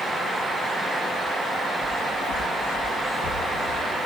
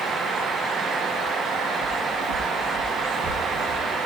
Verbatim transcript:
(no speech)